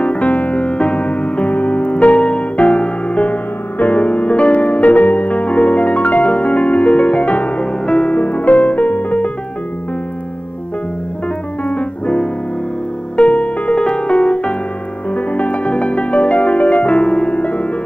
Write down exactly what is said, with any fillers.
(no speech)